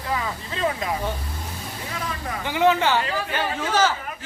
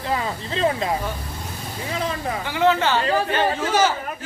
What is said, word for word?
ഇവരും ഉണ്ടാ നിങ്ങളുണ്ടാ നിങ്ങളുണ്ടാ